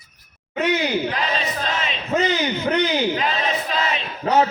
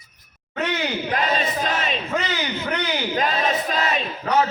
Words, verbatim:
Free Palestine! Free, free Palestine! Not